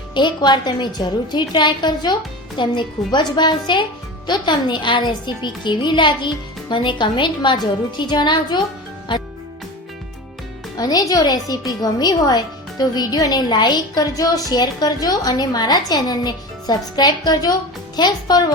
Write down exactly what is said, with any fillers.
એકવાર તમે જરૂરથી ટ્રાય કરજો, તમને ખૂબ જ ભાવશે. તો તમને આ રેસીપી કેવી લાગી મને કમેન્ટમાં જરૂરથી જણાવજો. અને જો રેસીપી ગમી હોય તો વિડીયોને લાઈક કરજો, શેર કરજો અને મારા ચેનલને સબસ્ક્રાઇબ કરજો. Thanks for